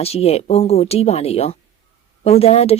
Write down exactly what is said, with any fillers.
ရှိရဲ့ဘုံကိုတီးပါလေရောဘုံတန်းတစ်